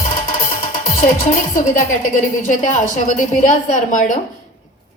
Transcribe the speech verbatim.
शैक्षणिक सुविधा कॅटेगरी विजेत्या आशावदी बिराजदार मॅडम